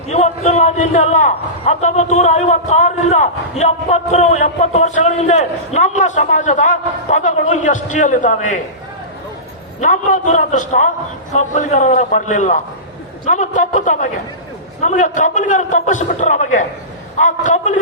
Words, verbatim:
ಇವತ್ತಿನ ದಿನ ಹತ್ತೊಂಬತ್ತು ನೂರ ಐವತ್ತಾರರಿಂದ ಎಪ್ಪತ್ತು ಎಪ್ಪತ್ತು ವರ್ಷಗಳ ಹಿಂದೆ ನಮ್ಮ ಸಮಾಜದ ಪದಗಳು ಎಸ್ ಟಿಯಲ್ಲಿದ್ದಾವೆ. ನಮ್ಮ ದುರದೃಷ್ಟ ಕಬ್ಬಲಿಗರ ಬರಲಿಲ್ಲ. ನಮ್ಮ ತಪ್ಪು ತಮಗೆ ನಮಗೆ ಕಬ್ಬಲಿಗರ ತಪ್ಪಿಸಿಬಿಟ್ರು. ಅವಾಗ ಆ ಕಬ್ಬಲಿಗರ